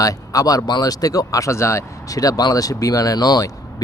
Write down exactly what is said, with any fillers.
আবার বাংলাদেশ থেকেও আসা যায়, সেটা বাংলাদেশের বিমানে নয়।